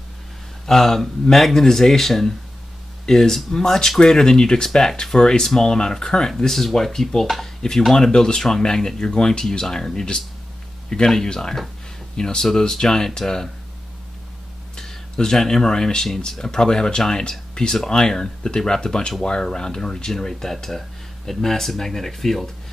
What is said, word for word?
um, magnetization is much greater than you'd expect for a small amount of current. This is why people, if you want to build a strong magnet, you're going to use iron. You're just, you're going to use iron. You know, so those giant, uh, those giant M R I machines probably have a giant piece of iron that they wrapped a bunch of wire around in order to generate that, uh, that massive magnetic field.